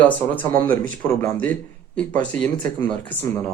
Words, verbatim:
Daha sonra tamamlarım, hiç problem değil. İlk başta yeni takımlar kısmından